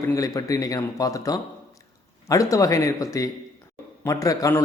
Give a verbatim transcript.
பெண்களை பற்றி இன்றைக்கி நம்ம பார்த்துட்டோம். அடுத்த வகையினர் பற்றி மற்ற காணொளி